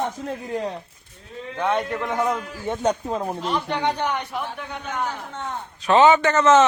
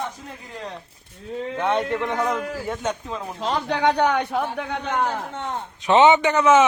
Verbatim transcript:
আসলে কি রে যাইতে বলে শালা ইয়েত লাগতি মার মনে সব দেখা যায় সব দেখা যায় সব দেখা যায়